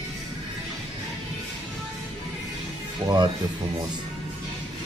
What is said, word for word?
Foarte frumos.